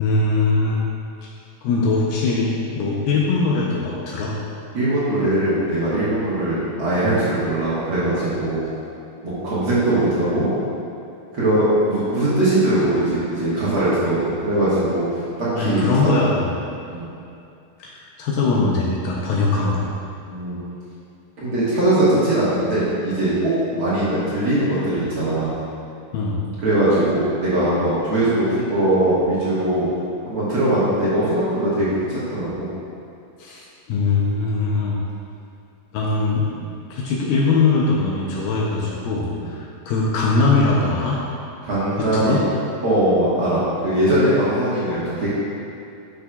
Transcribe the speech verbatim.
음. 그럼 너 혹시 뭐 일본 노래도 막 들어? 일본 노래를 내가 일본어를 아예 할 줄 몰라. 그래가지고 뭐 검색도 못하고 그러 무, 무슨 뜻인지도 모르지. 이제 가사를 들어도 그래가지고 아니, 딱히 그런 찾 거야. 음, 찾아보면 되니까 번역한 거. 음, 근데 찾아서 듣진 않는데 이제 꼭 많이 더 들리는 것들이 있잖아. 응. 그래가지고 내가 한번 조회수도 높은 거 위주로 한번 들어봤는데 어 생각보다 되게 괜찮더라고. 음. 나는 솔직히 일본 노래도 많이 좋아해가지고 그 강남이라고 알아? 유튜버? 강남이 어 알아. 그 예전에 방송인 그